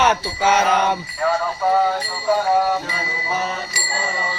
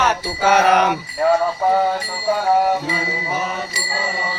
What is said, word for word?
Tukaram, Dnyanoba Tukaram, Dnyanoba Tukaram.